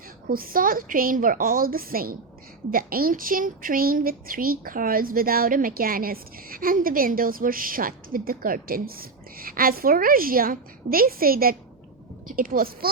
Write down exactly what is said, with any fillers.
who saw the train were all the same. The ancient train with three cars without a machinist, and the windows were shut with the curtains. As for Russia, they say that it was full